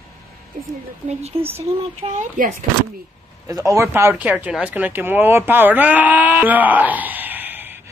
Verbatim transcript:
Does it look like you can study my tribe? Yes, come with me. There's an overpowered character now. It's gonna get more overpowered. Ah!